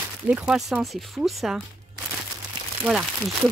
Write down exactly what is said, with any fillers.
Les croissants, c'est fou ça. Voilà, jusque